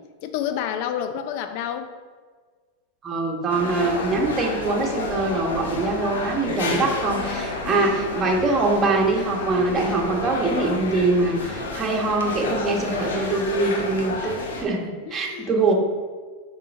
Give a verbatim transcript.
Chứ tôi với bà lâu rồi cũng đâu có gặp đâu. Ờ, toàn uh, nhắn tin qua Messenger rồi gọi Zalo nhắn đi trời đất không. À, vậy cái hồi bà đi học mà đại học mà có kỷ niệm gì mà hay ho kể tôi nghe xem thử xem tôi tôi tôi hụt.